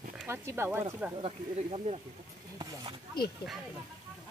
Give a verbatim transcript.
Wajib, wajib. Ih,